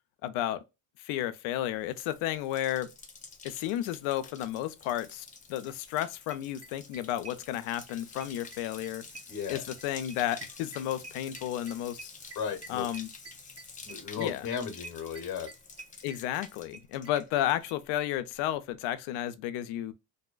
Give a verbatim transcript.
about fear of failure. It's the thing where it seems as though, for the most parts, the the stress from you thinking about what's gonna happen from your failure Yeah. is the thing that is the most painful and the most, Right, most um the most yeah. damaging, really, yeah. Exactly, and but the actual failure itself, it's actually not as big as you